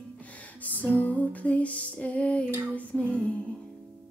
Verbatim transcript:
So please stay with me.